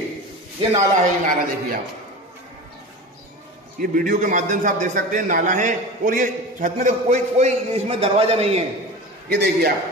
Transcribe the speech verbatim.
ये नाला है, ये नाला देखिए आप, ये वीडियो के माध्यम से आप देख सकते हैं नाला है। और ये छत में तो कोई कोई इसमें दरवाजा नहीं है, ये देखिए आप।